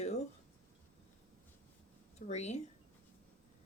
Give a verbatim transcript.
two, three,